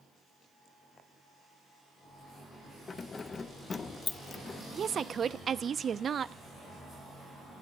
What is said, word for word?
Yes, I could, as easy as not.